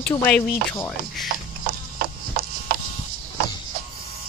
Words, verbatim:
to my recharge.